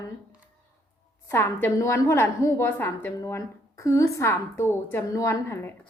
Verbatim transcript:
สามจำนวนพวกหลานฮู้บ่สามจำนวนคือสามตัวจำนวนหั่นแหละ